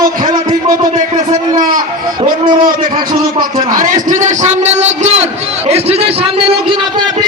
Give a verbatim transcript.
খেলা ঠিক মতো দেখতেছেন না, অন্যরাও দেখার সুযোগ পাচ্ছে না। আর স্টেজের সামনে লোকজন, স্টেজের সামনে লোকজন আপনারা